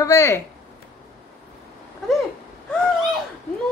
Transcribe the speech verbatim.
Bebé.